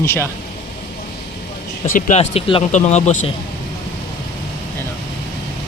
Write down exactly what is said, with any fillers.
siya. Kasi plastic lang to mga boss eh. Ano.